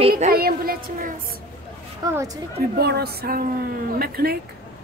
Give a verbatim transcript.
beat them. We borrow some mechanic.